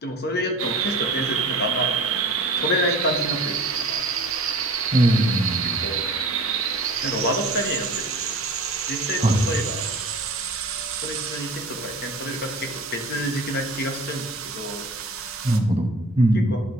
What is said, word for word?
でもそれで言うと、テストの点数ってなんかあんま取れない感じになってる。うん。なんか輪の二人になってる。実際例えば、これ普通にテストとかで点取れるかって結構別軸な気がしてるんですけど、なるほど。うん、結構